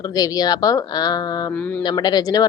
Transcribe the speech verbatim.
Doctor Ravi. അപ്പോൾ നമ്മുടെ രചന